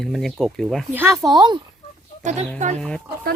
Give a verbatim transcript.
มันยังกกอยู่ปะมีห้าฟองแต่ตอน